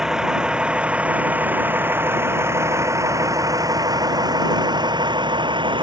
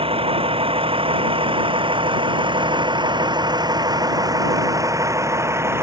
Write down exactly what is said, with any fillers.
(no speech)